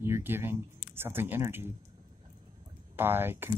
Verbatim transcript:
you're giving something energy by consuming